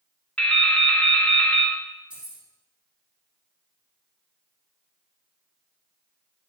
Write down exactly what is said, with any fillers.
(no speech)